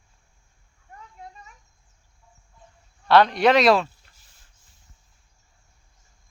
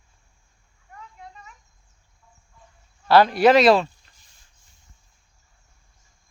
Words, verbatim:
आणि ये ना घेऊन